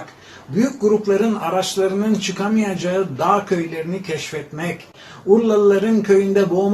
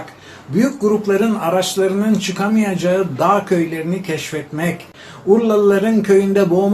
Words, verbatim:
büyük grupların araçlarının çıkamayacağı dağ köylerini keşfetmek, Urlalıların köyünde boğum